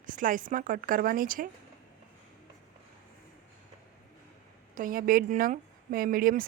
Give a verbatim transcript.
સ્લાઇસમાં cut કરવાની છે. તો અહીંયા બે નંગ મેં મીડિયમ